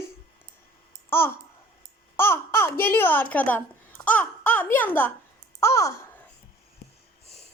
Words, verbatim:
Ah. Ah. Ah. Geliyor arkadan. Ah. Ah. Bir anda. Ah.